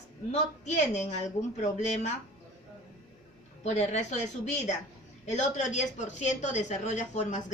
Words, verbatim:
no tienen algún problema por el resto de su vida. El otro diez por ciento desarrolla formas